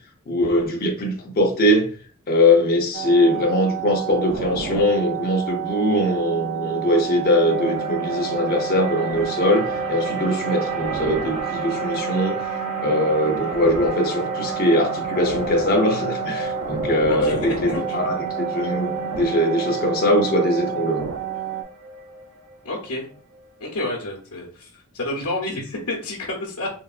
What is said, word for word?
où euh, du coup, il n'y a plus de coups portés, euh, mais c'est vraiment du coup un sport de préhension. On commence debout, on, on doit essayer d'a- de- d'immobiliser son adversaire, de l'emmener au sol, et ensuite de le soumettre. Donc ça va être des prises de soumission. Euh, donc on va jouer en fait sur tout ce qui est articulation cassable, donc Ok, euh, avec les, avec les genoux, des, des choses comme ça, ou soit des étranglements. ok. Ok, ouais, ça, ça- ça donne pas envie, dit comme ça.